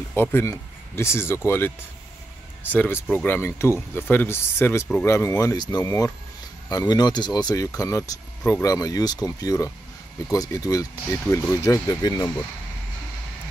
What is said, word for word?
open. This is the call it service programming two. The first service programming one is no more, and we notice also you cannot program a used computer because it will it will reject the V I N number.